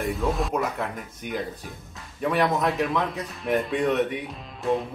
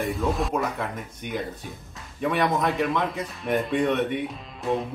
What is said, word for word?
y loco por la carne siga creciendo. Yo me llamo Hiker Márquez, me despido de ti con